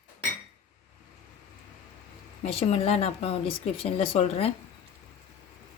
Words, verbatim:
மெஷர்மெண்ட்லாம் நான் அப்புறம் டிஸ்கிரிப்ஷனில் சொல்கிறேன்.